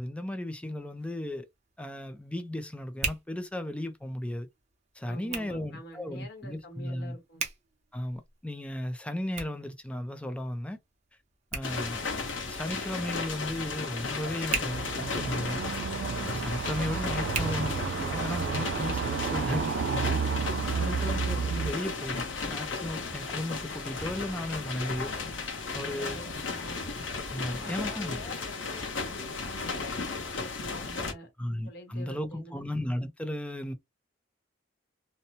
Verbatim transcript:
இந்த மாரி விஷயங்கள் வந்து அ வீக் டேஸ்ல நடக்கும். ஏன்னா பெருசா வெளிய போ முடியாது. சனி, ஞாயிறு ஆமாமாங்க. வந்துட்டா ஆமா நேரங்கள் கம்மியால இருக்கும். ஆமா. நீங்க சனி, ஞாயிறு வந்துருச்சு நான் அதான் சொல்ல வந்தேன். ஆ சனிக்கிழமைகள் வந்து ரொம்பவே எனக்கு வந்து புடிச்ச நாள் தான். சனிக்கிழமையோட ஞாயிற்றுக்கிழமை ஆனா சனிக்கிழமை சிறப்பு ஞாயிற்றுக்கிழமை. சனிக்கிழமை பொறுத்தவரைக்கும் வெளிய போயிடுவேன். மேக்ஸிமம் என் குடும்பத்த கூட்டிட்டோ, இல்ல நானும் என் மனைவியோ ஒரு அ ஏன்னா ஆ அந்த தொலைதூரத்துல அளவுக்கு இருந்து போனா நடுத்தர